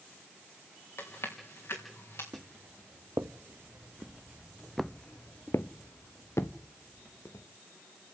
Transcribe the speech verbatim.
(no speech)